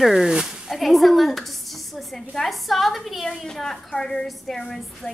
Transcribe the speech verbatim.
Okay, so let, just just listen. If you guys saw the video, you know at Carter's there was like